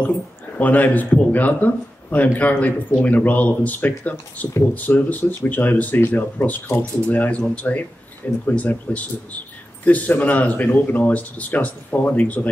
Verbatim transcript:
My name is Paul Gardner. I am currently performing the role of Inspector Support Services, which oversees our cross-cultural liaison team in the Queensland Police Service. This seminar has been organised to discuss the findings of